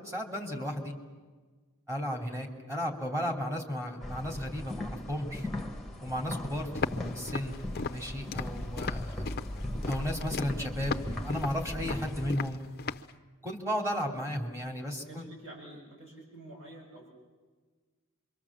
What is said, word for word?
ساعات بانزل لوحدي ألعب هناك، ألعب بالعب مع ناس مع مع ناس غريبة ما أعرفهمش، ومع ناس كبار في السن ماشي، أو أو ناس مثلًا شباب أنا ما أعرفش أي حد منهم، كنت باقعد ألعب معاهم يعني بس ما كانش كنت ليك يعني ما كانش ليك team معين أو